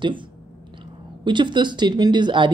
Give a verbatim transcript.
If which of the statement is adding